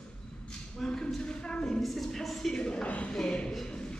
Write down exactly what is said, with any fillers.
Welcome to the family, Missus Basile.